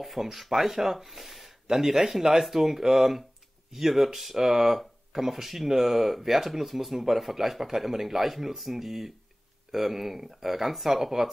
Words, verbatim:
vom Speicher. Dann die Rechenleistung. Ähm, hier wird, äh, kann man verschiedene Werte benutzen, muss nur bei der Vergleichbarkeit immer den gleichen benutzen. Die ähm, Ganzzahloperationen